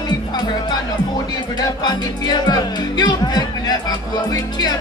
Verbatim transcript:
Me power and the food even up on the table. You take me never go with care.